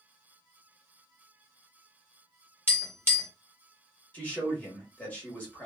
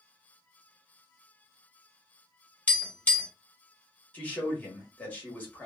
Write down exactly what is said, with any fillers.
She showed him that she was proud.